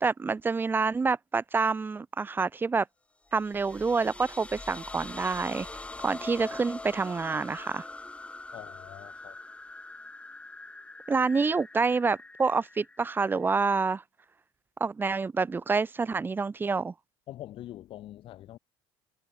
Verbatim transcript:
แบบมันจะมีร้านแบบประจำอะค่ะที่แบบทำเร็วด้วยแล้วก็โทรไปสั่งก่อนได้ก่อนที่จะขึ้นไปทำงานน่ะค่ะอ๋อครับร้านนี้อยู่ใกล้แบบพวกออฟฟิศเปล่าคะหรือว่าออกแนวอยู่แบบอยู่ใกล้สถานที่ท่องเที่ยวของผมจะอยู่ตรงสถานที่ท่อง